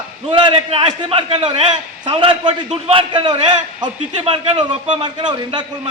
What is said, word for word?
ನೂರಾರು ಎಕರೆ ಆಸ್ತಿ ಮಾಡ್ಕೊಂಡವ್ರೆ, ಸಾವಿರಾರು ಕೋಟಿ ದುಡ್ಡು ಮಾಡ್ಕೊಂಡವ್ರೆ, ಅವ್ರು ತಿಥಿ ಮಾಡ್ಕೊಂಡು ಅವ್ರ ಒಪ್ಪ ಮಾಡ್ಕೊಂಡು ಅವ್ರ ಹಿಂದಾಕುಳು